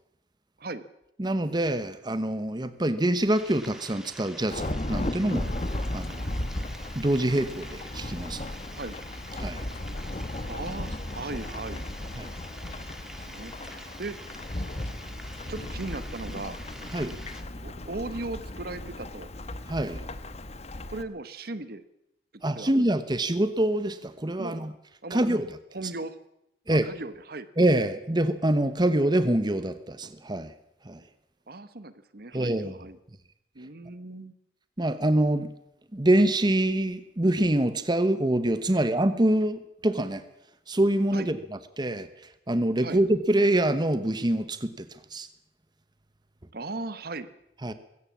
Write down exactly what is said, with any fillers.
はい。なのであのやっぱり電子楽器をたくさん使うジャズなんてのもあの同時並行で聴きます。はい。はい。ああ、はいはい。で、ちょっと気になったのが、はい。オーディオを作られてたと。はい。これも趣味で。あ、趣味じゃなくて仕事でした。これはあの家業だった。本業。ええ。家業で、はい。ええ。で、あの家業で本業だったです。はい。はい。ああ、そうなんですね。はいはい。うん。まああの電子部品を使うオーディオ、つまりアンプとかね、そういうものではなくて、あのレコードプレーヤーの部品を作ってたんです。ああ、はい。はい。